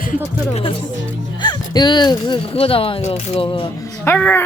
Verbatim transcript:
터뜨려. 이거 그 그거잖아 이거 그거 그거.